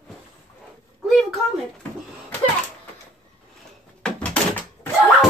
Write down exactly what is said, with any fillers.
Leave a comment.